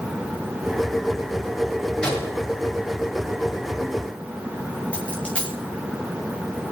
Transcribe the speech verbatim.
(no speech)